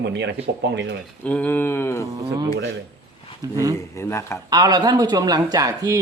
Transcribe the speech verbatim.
เหมือนมีอะไรที่ปกป้องลิ้นเลยอืมรู้สึกรู้ได้เลยนี่เห็นไหมครับเอาล่ะท่านผู้ชมหลังจากที่